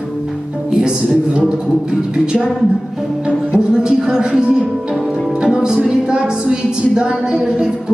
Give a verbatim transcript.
Если водку пить печально, можно тихо о жизни, но все не так суетидально, ежели в